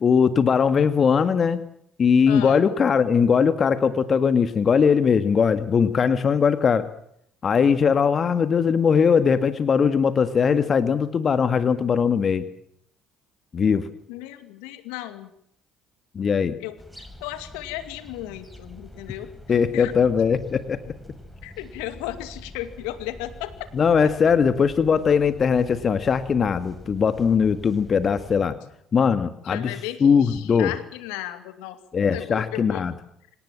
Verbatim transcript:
o tubarão vem voando, né? E engole o cara, engole o cara que é o protagonista, engole ele mesmo, engole. Bum, cai no chão e engole o cara. Aí, em geral, ah, meu Deus, ele morreu. De repente, um barulho de motosserra, ele sai dentro do tubarão, rasgando o tubarão no meio, vivo. Meu Deus, não. E aí? Eu, eu acho que eu ia rir muito, entendeu? Eu também. Eu acho que eu ia olhar. Não, é sério, depois tu bota aí na internet assim, ó, Sharknado. Tu bota um no YouTube um pedaço, sei lá. Mano, Mas vai ver que absurdo. Sharknado, nossa, É, eu, eu vou, Sharknado.